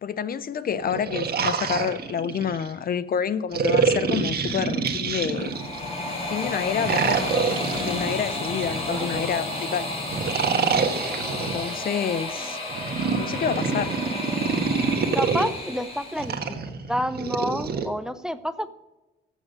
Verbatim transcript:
Porque también siento que ahora que va a sacar la última recording, como que va a ser como súper fin de, fin de una era, hablando de una era de su vida, no tanto una era musical. Entonces, no sé qué va a pasar. Capaz lo estás planificando, o no sé, pasa